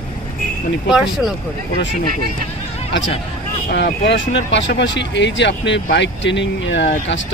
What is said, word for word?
মানে পড়াশোনা করি পড়াশোনা করি আচ্ছা পড়াশোনার পাশাপাশি এই যে আপনি বাইক ট্রেনিং কাজটা